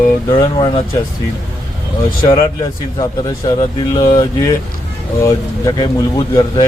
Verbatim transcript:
दळणवळणाचे असतील, शहरातले असतील, सातारा शहरातील जे ज्या काही मूलभूत गरजा आहेत